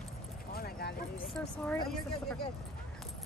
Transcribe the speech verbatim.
Oh my God. I'm so sorry. Oh, you're good, you're good.